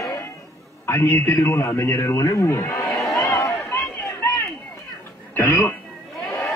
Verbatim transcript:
anyitiriro na amenyererwo neguo. Hello.